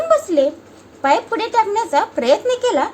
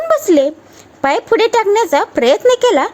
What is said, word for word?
बसले. पाय पुढे टाकण्याचा प्रयत्न केला